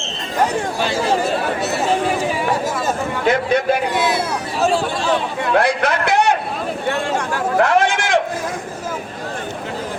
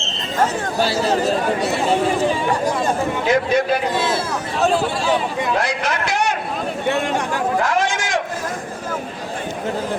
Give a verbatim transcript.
రావాలి మీరు